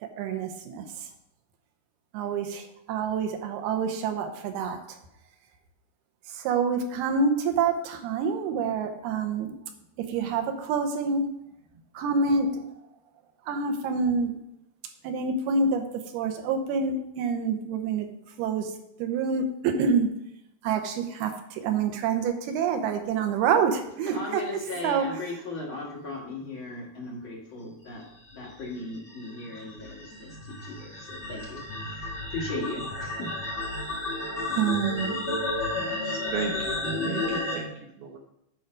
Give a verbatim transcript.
the earnestness. I always, I always, I'll always show up for that. So we've come to that time where um, if you have a closing comment uh, from at any point, the, the floor is open and we're going to close the room. I actually have to, I'm in transit today. I got to get on the road. I'm going to say so, I'm grateful that Audra brought me here, and I'm grateful that that bringing me here and there is this teacher here. So thank you. Appreciate you. Um, thank you. Thank you. Thank you.